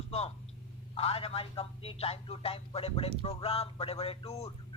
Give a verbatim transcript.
दोस्तों आज हमारी कंपनी टाइम टू टाइम बड़े बड़े प्रोग्राम, बड़े बड़े टूर